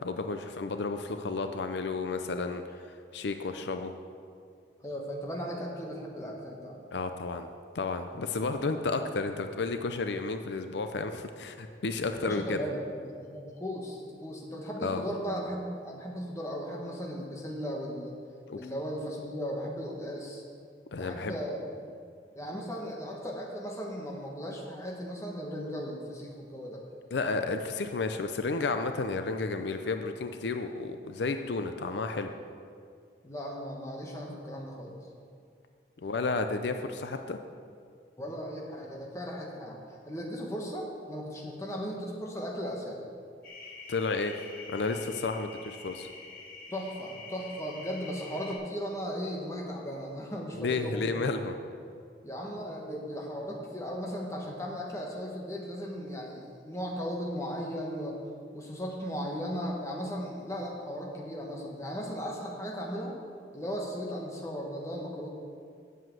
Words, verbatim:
او باكل شوفان بضربه في الخلاط واعمله مثلا شيك واشربه. ايوه، فانت بان عليك اكل، بتحب الاكل انت. اه طبعا طبعا، بس برضه انت اكتر، انت بتقول لي كشري يومين في الاسبوع، فاهم؟ مفيش اكتر من ايوه كده. فاهم. طقوس طقوس. انت بتحب الخضار اه. بقى؟ بحب أنا بحب الخضار أوي. بحب مثلا البسله وال... واللي هو الفاصوليا، وبحب القلقاس. انا بحب بحب. يعني مثلا اكتر اكل مثلا ما ما باكلهاش في حياتي مثلا الرنجة والفسيخ والجو ده. لا الفسيخ ماشي، بس الرنجة عامة هي الرنجة جميلة، فيها بروتين كتير و- وزي التونة طعمها حلو. لا انا ما- معليش انا في الكلام ده خالص. ولا تديها فرصة حتى. ولا اي حاجه، ده كفايه ريحتها يا عم. اللي اديته فرصه، انا ما كنتش مقتنع بيه، اديته فرصه الاكل الاسيوي. طلع ايه؟ انا لسه الصراحة ما اديتوش فرصة. تحفه تحفه بجد، بس حواراته كتير، انا ايه دماغي تعبانه انا مش بطيق ليه ليه ابص. مالهم؟ يا عم، ب- بيبقى حوارات كتير قوي. مثلا انت عشان تعمل اكل اسيوي في البيت لازم يعني نوع توابل معين و... وصوصات معينه. يعني مثلا لا لا، حوارات كبيره. مثلا يعني مثلا اسهل حاجه تعملها اللي هو السويت اند ساور، اللي هو المكرونه.